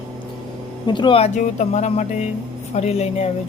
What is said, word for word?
મિત્રો આજે હું તમારા માટે ફરી લઈને આવ્યો